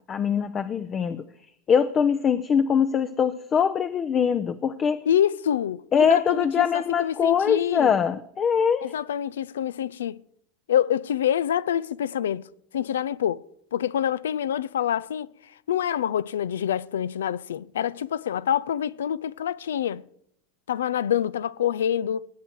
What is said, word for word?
a menina está vivendo. Eu estou me sentindo como se eu estou sobrevivendo, porque isso é todo dia a mesma coisa. É exatamente isso que eu me senti. Eu, eu tive exatamente esse pensamento, sem tirar nem pôr. Porque quando ela terminou de falar assim, não era uma rotina desgastante, nada assim. Era tipo assim, ela estava aproveitando o tempo que ela tinha. Estava nadando, estava correndo,